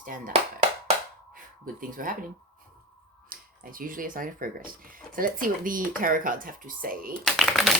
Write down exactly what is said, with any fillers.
stand up. Good things were happening. That's usually a sign of progress. So let's see what the tarot cards have to say.